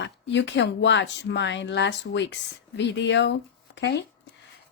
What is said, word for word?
you can watch my last week's video, okay?